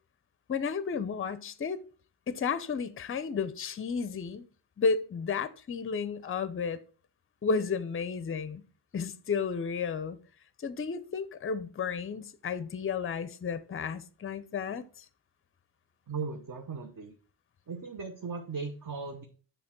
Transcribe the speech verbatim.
When I rewatched it, it's actually kind of cheesy, but that feeling of it was amazing. It's still real. So, do you think our brains idealize the past like that? Oh, definitely. I think that's what they call the